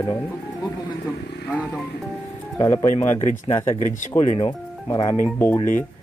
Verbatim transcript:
Ganun? Opo, minsan. Ano daw po. Kala pa yung mga grades nasa grade school, you know? Maraming bowling.